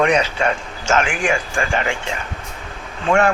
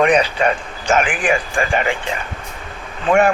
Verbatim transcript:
फळे असतात, दालिरी असतात झाडाच्या मुळा